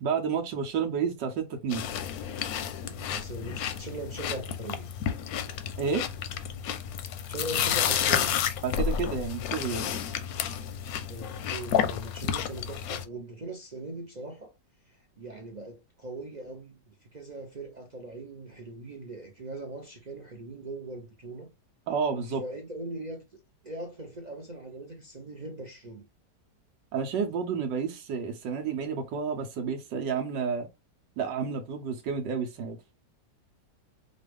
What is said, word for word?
بعد ماتش برشلونه باريس بتاع ستة اتنين. شكلك بشجع ايه؟ بعد كده كده يعني والبطوله السنه دي بصراحه يعني بقت قويه قوي، في كذا فرقه طالعين حلوين، كذا ماتش كانوا حلوين جوه البطوله. اه بالظبط. فانت قول لي ايه ايه اكتر فرقه مثلا عجبتك السنه دي غير برشلونه؟ انا شايف برضه ان باريس السنه دي ماني بكرهها، بس باريس السنه دي عامله لا عامله بروجرس جامد قوي السنه دي.